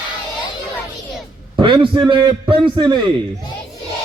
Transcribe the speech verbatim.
pencil pencil